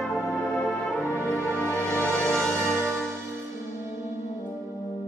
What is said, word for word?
(no speech)